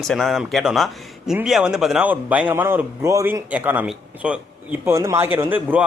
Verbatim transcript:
என்ன நம்ம கேட்டோம்னா இந்தியா வந்து பார்த்தீங்கன்னா ஒரு பயங்கரமான ஒரு க்ரோவிங் எக்கானமி. ஸோ இப்போ வந்து மார்க்கெட் வந்து க்ரோ